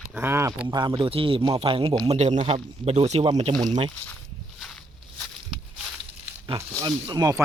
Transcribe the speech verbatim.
อ่าผมพามาดูที่หม้อไฟของผมเหมือนเดิมนะครับมาดูซิว่ามันจะหมุนไหมอ่ะหม้อไฟ